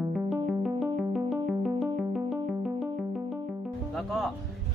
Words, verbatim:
แล้วก็